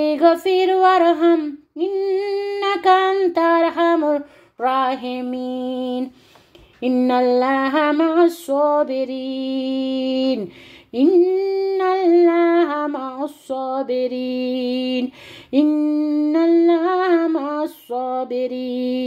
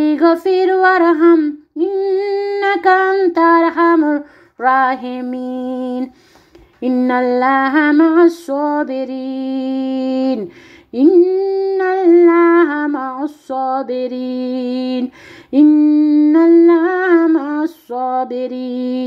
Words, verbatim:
इग़फ़िर वरहम इन्नका अंता अर्हमुर राहिमीन इन्नल्लाहा मअस-साबिरीन इन्नल्लाहा मअस-साबिरीन इन्नल्लाहा मअस-साबिरीन।